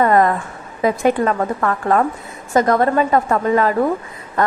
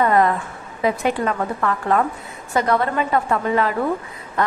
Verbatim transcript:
வெப்சைட்டில் நம்ம வந்து பார்க்கலாம். So government of Tamil Nadu